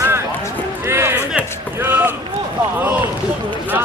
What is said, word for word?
칠, 육, 오, 사,